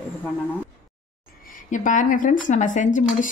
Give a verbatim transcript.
இது பண்ணணும். இங்கே பாருங்கள் ஃப்ரெண்ட்ஸ், நம்ம செஞ்சு முடிச்சு